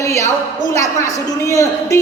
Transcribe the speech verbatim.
beliau ulama sedunia.